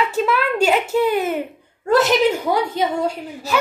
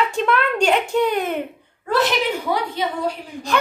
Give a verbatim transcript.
أكي ما عندي أكل. روحي من هون، يا روحي من هون.